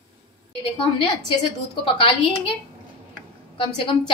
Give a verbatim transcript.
ये देखो हमने अच्छे से दूध को पका लिए हैं, कम से कम